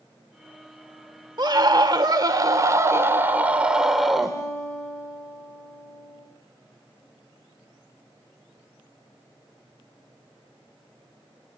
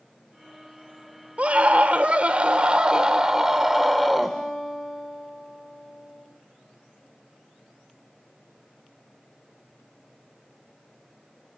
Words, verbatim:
(no speech)